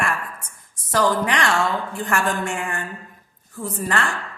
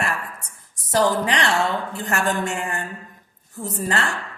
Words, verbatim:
act. So now you have a man who's not